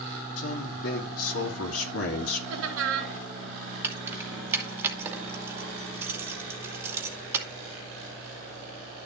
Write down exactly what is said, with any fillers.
Some big sulfur springs.